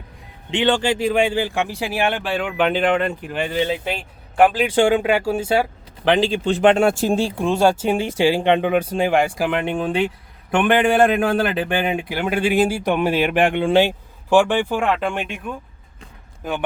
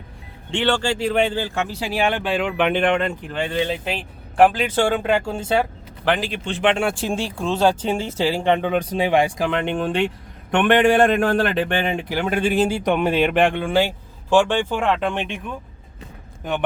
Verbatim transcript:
డీలోకి అయితే ఇరవై ఐదు వేలు కమిషన్ ఇవ్వాలి. బై రోడ్ బండి రావడానికి ఇరవై ఐదు వేలు అవుతాయి. కంప్లీట్ షోరూమ్ ట్రాక్ ఉంది సార్. బండికి పుష్ బటన్ వచ్చింది, క్రూజ్ వచ్చింది, స్టీరింగ్ కంట్రోలర్స్ ఉన్నాయి, వాయిస్ కమాండింగ్ ఉంది. తొంభై ఏడు వేల రెండు వందల డెబ్బై రెండు కిలోమీటర్ తిరిగింది. తొమ్మిది ఎయిర్ బ్యాగులు ఉన్నాయి. Four by four automatic